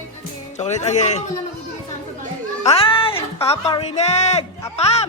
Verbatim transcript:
Chocolate again. Ay! Papa Reneg! Apam!